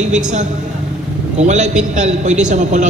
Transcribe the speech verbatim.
Weeks na. Kung walay pintal, pwede sa ma-pull out.